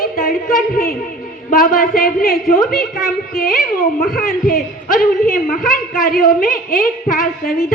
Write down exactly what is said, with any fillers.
धड़कन है। बाबा साहेब ने जो भी काम किए वो महान थे और उन्हें महान कार्यों में एक था संविधान।